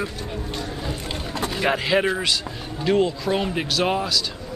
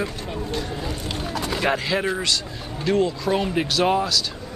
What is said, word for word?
Got headers, dual chromed exhaust.